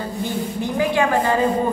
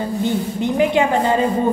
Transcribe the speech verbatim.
B B में क्या बना रहे हो